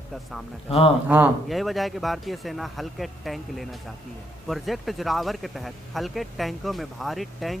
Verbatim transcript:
का सामना कर हाँ, हाँ। यही वजह है कि भारतीय सेना हल्के टैंक लेना चाहती है। प्रोजेक्ट जोरावर के तहत हल्के टैंकों में भारी टैंक